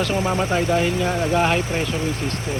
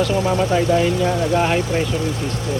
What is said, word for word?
So mamamatay dahil nga nag-high pressure yung system.